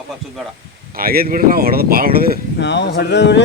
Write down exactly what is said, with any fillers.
ಆಗೈತೆ ಬಿಡ್ರಿ ನಾವು ಹೊಡೆದು ಭಾಳ ಹೊಡೆದು ನಾವು ಹೊಡೆದೇವ್ರಿ